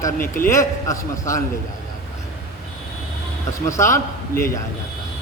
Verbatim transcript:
करने के लिए श्मशान ले जाया जाता है, श्मशान ले जाया जाता है।